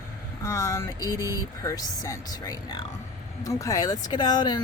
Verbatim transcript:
um, eighty percent right now. Okay, let's get out and